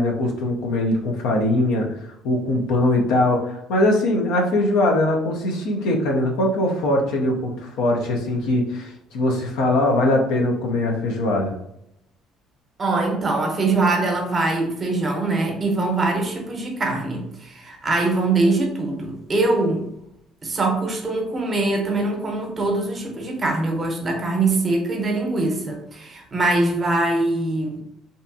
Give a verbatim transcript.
acostumam comer ali com farinha ou com pão e tal. Mas assim, a feijoada, ela consiste em quê, Karina? Qual que é o forte ali, o ponto forte, assim, que, que você fala, ó, vale a pena eu comer a feijoada? Ó, então, a feijoada ela vai o feijão, né? E vão vários tipos de carne. Aí vão desde tudo. Eu só costumo comer, eu também não como todos os tipos de carne. Eu gosto da carne seca e da linguiça. Mas vai.